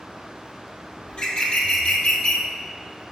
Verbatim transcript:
(no speech)